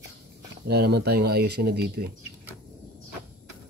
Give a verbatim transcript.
Wala naman tayong ayusin na dito eh.